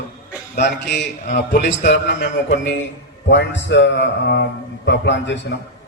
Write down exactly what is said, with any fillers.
దానికి పోలీస్ తరఫున మేము కొన్ని పాయింట్స్ ప్లాన్ చేసినాం.